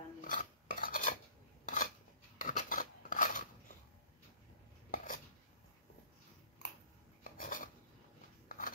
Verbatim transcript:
(no speech)